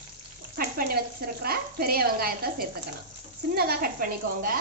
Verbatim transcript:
Cut பண்ணி வச்சிருக்கிற பெரிய வெங்காயத்தை சேர்த்துக்கலாம். சின்னதா கட் பண்ணிக்கோங்க.